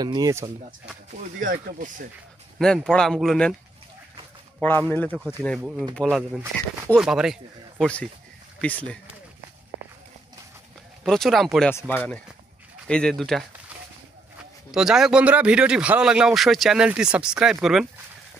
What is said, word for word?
নিয়ে চল নেন পড়া আমগুলো নেন পড়া আম নিলে তো ক্ষতি নাই বলা যাবে ও বাবারে পড়ছি পিছলে প্রচুর আম পড়ে আছে বাগানে এই যে দুটা তো যাই হোক বন্ধুরা ভিডিওটি ভালো লাগলে অবশ্যই চ্যানেলটি সাবস্ক্রাইব করবেন